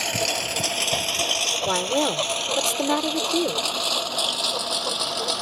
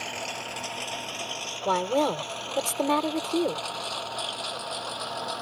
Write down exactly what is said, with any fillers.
Why, Will, what's the matter with you?